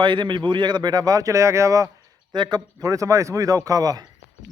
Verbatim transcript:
ਭਾਈ ਦੀ ਮਜਬੂਰੀ ਹੈ ਕਿ ਤਾਂ ਬੇਟਾ ਬਾਹਰ ਚਲਿਆ ਗਿਆ ਵਾ ਤੇ ਇੱਕ ਥੋੜੀ ਸੰਭਾਈ ਸੰਭੂਈ ਦਾ ਔਖਾ ਵਾ।